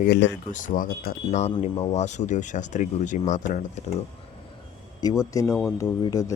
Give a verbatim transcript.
ಎಲ್ಲರಿಗೂ ಸ್ವಾಗತ. ನಾನು ನಿಮ್ಮ ವಾಸುದೇವ್ ಶಾಸ್ತ್ರಿ ಗುರುಜಿ ಮಾತನಾಡುತ್ತಿರೋದು. ಇವತ್ತಿನ ಒಂದು ವಿಡಿಯೋದಲ್ಲಿ